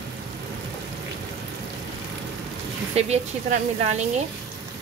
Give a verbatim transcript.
इसे भी अच्छी तरह मिला लेंगे।